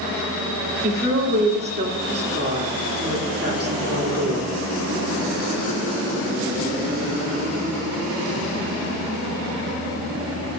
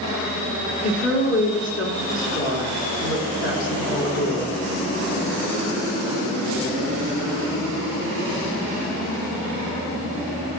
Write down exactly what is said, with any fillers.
He threw away the stump of straw and looked absently at David.